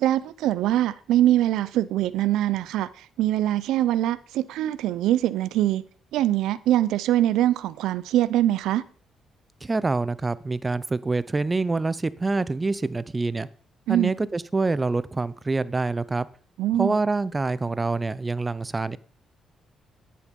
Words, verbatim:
แล้วถ้าเกิดว่าไม่มีเวลาฝึกเวทนานๆนะค่ะมีเวลาแค่วันละสิบห้าถึงยี่สิบนาทีอย่างเงี้ยยังจะช่วยในเรื่องของความเครียดได้ไหมคะแค่เรานะครับมีการฝึกเวทเทรนนิงวันละสิบห้าถึงยี่สิบนาทีเนี่ยอันเนี้ยก็อืมจะช่วยเราลดความเครียดได้แล้วครับอ๋อเพราะว่าร่างกายของเราเนี่ยยังหลั่งสาร